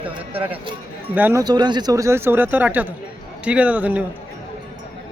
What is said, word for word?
ब्याण्णव चौऱ्याऐंशी चौवेचाळीस चौऱ्याहत्तर अठ्ठ्याहत्तर. ठीक आहे दादा, धन्यवाद.